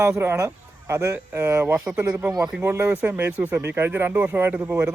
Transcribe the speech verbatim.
അവസരമാണ്. അത് വർഷത്തിൽ ഇതിപ്പം വർക്കിംഗ് ഹോളിഡേ വിസയും മെയിൽ വിസയും ഈ കഴിഞ്ഞ രണ്ട് വർഷമായിട്ട് ഇതിപ്പോൾ വരുന്നത്